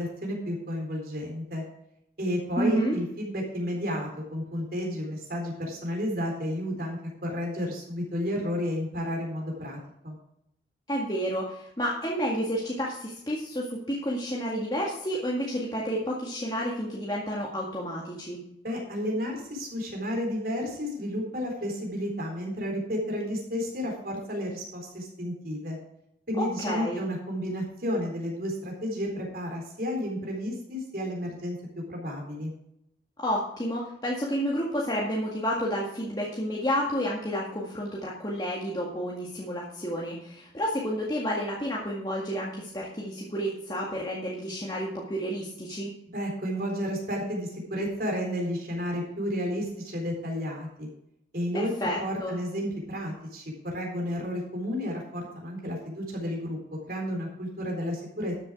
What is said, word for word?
azione più coinvolgente. E poi Mh-mh. il feedback immediato con punteggi o messaggi personalizzati aiuta anche a correggere subito gli errori e imparare in modo pratico. È vero, ma è meglio esercitarsi spesso su piccoli scenari diversi o invece ripetere pochi scenari finché diventano automatici? Beh, allenarsi su scenari diversi sviluppa la flessibilità, mentre ripetere gli stessi rafforza le risposte istintive. Quindi Ok, diciamo che una combinazione delle due strategie prepara sia agli imprevisti sia alle emergenze più probabili. ottimo. Penso che il mio gruppo sarebbe motivato dal feedback immediato e anche dal confronto tra colleghi dopo ogni simulazione. Però secondo te vale la pena coinvolgere anche esperti di sicurezza per rendere gli scenari un po' più realistici? Beh, coinvolgere esperti di sicurezza rende gli scenari più realistici e dettagliati e inoltre Perfetto. portano esempi pratici, correggono errori comuni e rafforzano anche la fiducia del gruppo, creando una cultura della sicurezza